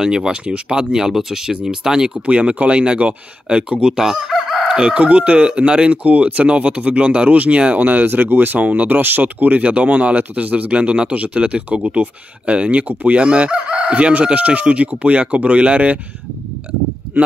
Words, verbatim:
właśnie już padnie albo coś się z nim stanie, kupujemy kolejnego koguta. Koguty na rynku cenowo to wygląda różnie, one z reguły są no, droższe od kury, wiadomo, no ale to też ze względu na to, że tyle tych kogutów nie kupujemy. Wiem, że też część ludzi kupuje jako brojlery.